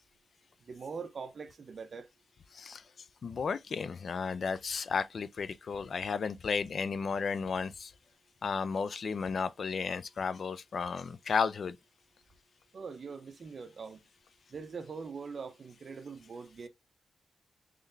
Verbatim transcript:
The more complex, the better. Board game. Uh, that's actually pretty cool. I haven't played any modern ones. Uh, mostly Monopoly and Scrabbles from childhood. Oh, you're missing out. out. There is a whole world of incredible board games.